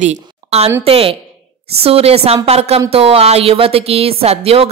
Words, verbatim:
అంతే. సూర్య సంపర్కంతో ఆ యువతికి సద్యోగ